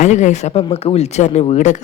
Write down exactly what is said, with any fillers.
അല്ല ഗൈസ്, അപ്പം നമുക്ക് വിളിച്ചു പറഞ്ഞ് വീടൊക്കെ